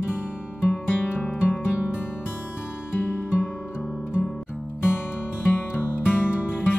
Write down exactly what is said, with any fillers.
(no speech)